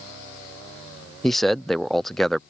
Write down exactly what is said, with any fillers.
He said they were altogether